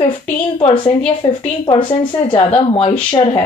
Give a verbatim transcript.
fifteen percent या fifteen percent से ज़्यादा मॉइस्चर है